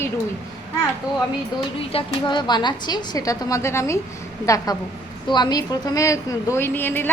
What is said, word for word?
রুই। হ্যাঁ, তো আমি দই রুইটা কিভাবে বানাচ্ছি সেটা তোমাদের আমি দেখাবো। তো আমি প্রথমে দই নিয়ে নিলাম।